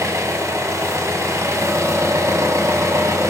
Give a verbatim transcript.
(no speech)